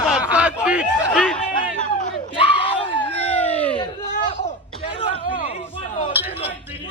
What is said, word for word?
Patrzcie!